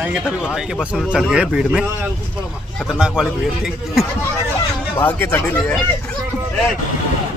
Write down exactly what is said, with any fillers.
आएंगे तभी भाग के बस में चढ़ गए भीड़ में, खतरनाक वाली भीड़ थी, भाग के चढ़ लिए।